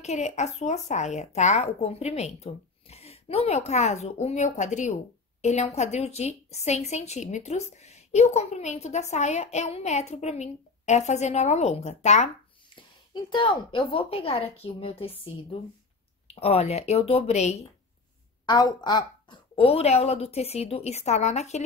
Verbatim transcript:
querer a sua saia, tá? O comprimento. No meu caso, o meu quadril, ele é um quadril de cem centímetros e o comprimento da saia é um metro pra mim, é fazendo ela longa, tá? Então, eu vou pegar aqui o meu tecido, olha, eu dobrei, a, a auréola do tecido está lá naquele